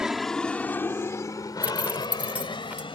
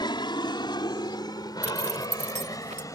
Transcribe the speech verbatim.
(no speech)